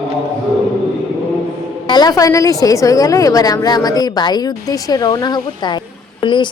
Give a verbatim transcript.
খেলা ফাইনালি শেষ হয়ে গেল, এবার আমরা আমাদের বাড়ির উদ্দেশ্যে রওনা হব। তাই